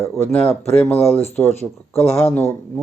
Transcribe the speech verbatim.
Одна примала листочок, калгану.